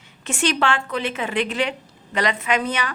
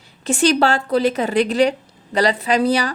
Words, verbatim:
किसी बात को लेकर रिग्रेट, गलतफहमियाँ